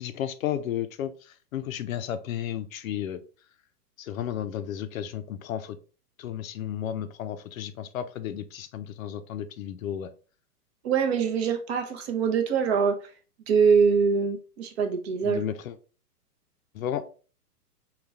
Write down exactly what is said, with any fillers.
J'y pense pas de tu vois? Même quand je suis bien sapé ou que je suis, heu, c'est vraiment dans dans des occasions qu'on prend en photo, mais sinon moi me prendre en photo, j'y pense pas. Après des des petits snaps de temps en temps, des petites vidéos, ouais. Ouais, mais je veux dire pas forcément de toi, genre, de je sais pas, des De paysages. mes pré vraiment?